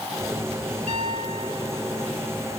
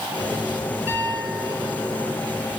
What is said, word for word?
(no speech)